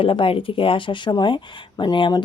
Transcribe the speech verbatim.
বাইরে থেকে আসার সময় মানে আমাদের